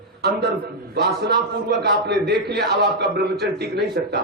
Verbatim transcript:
अंदर वासना पूर्वक आपने देख लिया, अब आपका ब्रह्मचर्य टिक नहीं सकता।